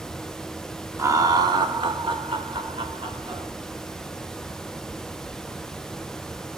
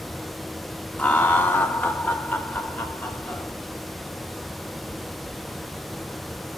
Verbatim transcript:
(no speech)